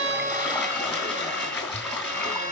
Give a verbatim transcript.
(no speech)